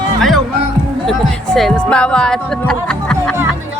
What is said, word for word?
Ayaw nga. Selos bawal.